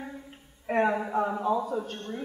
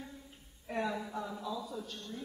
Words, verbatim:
and um, also Jerusalem.